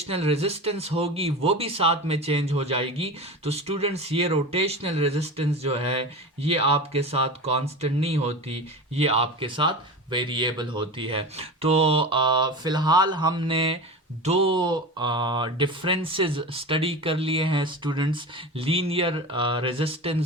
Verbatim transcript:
Rotational resistance होगी वो भी साथ में चेंज हो जाएगी। तो स्टूडेंट्स ये रोटेशनल रेजिस्टेंस जो है ये आपके साथ कांस्टेंट नहीं होती, ये आपके साथ वेरिएबल होती है। तो फ़िलहाल हमने दो डिफरेंसेस स्टडी कर लिए हैं स्टूडेंट्स, लीनियर रेजिस्टेंस